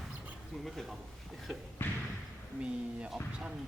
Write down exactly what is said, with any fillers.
มึงไม่เคยทำไม่เคยมีออปชั่น